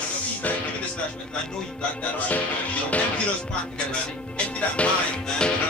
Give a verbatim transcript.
Man, give me this flash, man. I know you got that, right? You know, empty those pockets, man. Empty that mind, man. You know